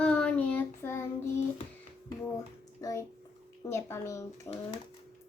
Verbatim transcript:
O nie, pędzi, bo no i nie pamiętam.